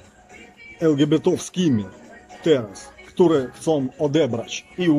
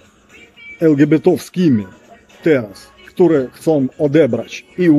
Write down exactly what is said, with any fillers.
el gie be towskimi teraz, które chcą odebrać i